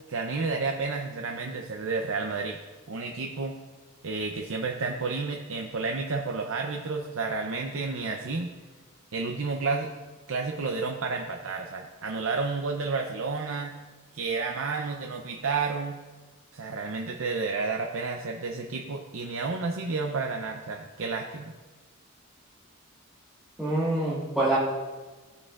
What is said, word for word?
que a mí me daría pena sinceramente ser del Real Madrid, un equipo eh, que siempre está en, en polémica por los árbitros, o sea, realmente ni así. El último clásico lo dieron para empatar, o sea, anularon un gol del Barcelona, que era mano, que no pitaron, o sea, realmente te debería dar pena ser de ese equipo y ni aún así dieron para ganar, o sea, qué lástima. Mm, pues la